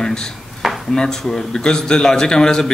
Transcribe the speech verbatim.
I'm not sure because the larger camera has a big